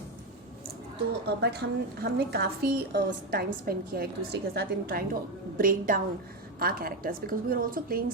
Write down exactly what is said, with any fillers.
तो बट हम हमने काफ़ी टाइम स्पेंड किया एक दूसरे के साथ in trying to break down our characters because we are also playing